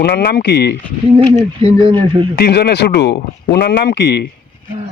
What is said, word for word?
ওনার নাম কি? তিনজনের শুধু। তিনজনের শুধু। ওনার নাম কি?